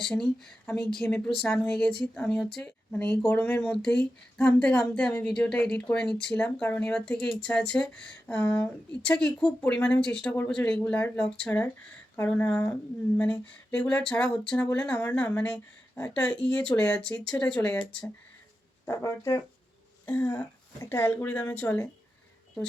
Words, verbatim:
আসেনি, আমি ঘেমে পুরো স্নান হয়ে গেছি। আমি হচ্ছে মানে এই গরমের মধ্যেই ঘামতে ঘামতে আমি ভিডিওটা এডিট করে নিচ্ছিলাম, কারণ এবার থেকে ইচ্ছা আছে, ইচ্ছা কি খুব পরিমাণে আমি চেষ্টা করবো যে রেগুলার ব্লগ ছাড়ার, কারণ মানে রেগুলার ছাড়া হচ্ছে না বলে না আমার না মানে একটা ইয়ে চলে যাচ্ছে, ইচ্ছেটাই চলে যাচ্ছে। তারপর একটা একটা অ্যালগোরিদমে চলে, তো